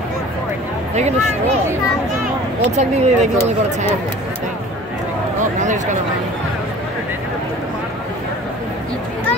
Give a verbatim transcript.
They can destroy. Well, technically, they can only go to ten, I think. Oh, now they just got to run.